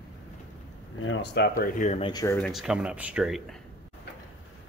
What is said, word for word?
And I'll stop right here and make sure everything's coming up straight.